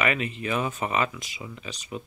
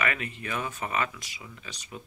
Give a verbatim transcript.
Steine hier verraten es schon. Es wird